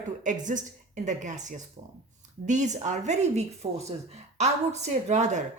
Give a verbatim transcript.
to exist in the gaseous form. These are very weak forces. I would say rather